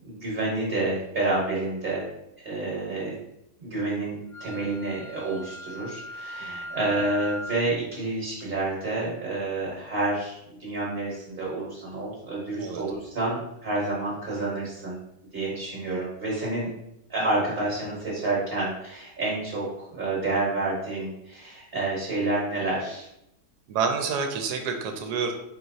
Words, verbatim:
güveni de beraberinde, eee, güvenin temelini, eee, oluşturur, eee, ve ikili ilişkilerde, eee, her dünyanın neresinde olursan ol, eee, dürüst Evet. olursan her zaman kazanırsın diye düşünüyorum ve senin, eee, arkadaşlarını seçerken en çok, eee, değer verdiğin, eee, şeyler neler? Ben de sana kesinlikle katılıyorum.